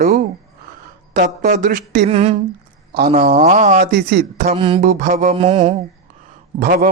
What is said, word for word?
తత్వదృష్టిన్ అనాది సిద్ధంబు భవము భవ